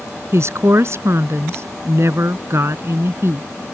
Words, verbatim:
His correspondence never got any heat.